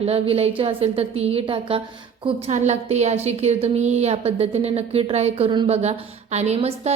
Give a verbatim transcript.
विलायची असेल तर तीही टाका, खूप छान लागते अशी खीर. तुम्ही या पद्धतीने नक्की ट्राय करून बघा आणि मस्त